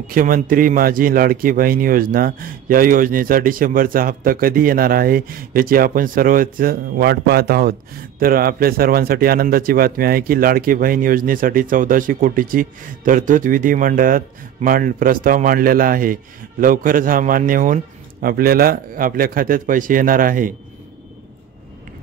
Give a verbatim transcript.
मुख्यमंत्री माझी लाडकी बहीण योजना या योजनेचा डिसेंबरचा हप्ता कधी येणार आहे याची आपण सर्वच वाट पाहत आहोत। तर आपल्या सर्वांसाठी आनंदाची बातमी आहे की लाडकी बहीण योजनेसाठी चौदाशे कोटीची तरतूद विधिमंडळात मांड प्रस्ताव मांडलेला आहे। लवकरच हा मान्य होऊन आपल्याला आपल्या खात्यात पैसे येणार आहे।